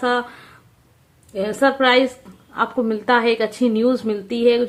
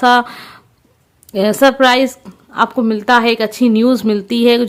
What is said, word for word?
अच्छा सरप्राइज आपको मिलता है, एक अच्छी न्यूज़ मिलती है